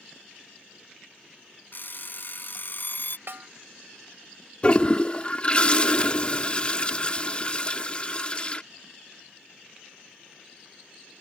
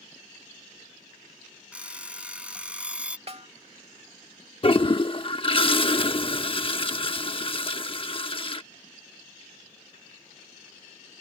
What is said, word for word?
(no speech)